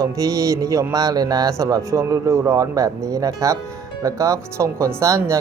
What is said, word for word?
ทรงที่นิยมมากเลยนะสำหรับช่วงฤดูร้อนแบบนี้นะครับแล้วก็ทรงขนสั้นยัง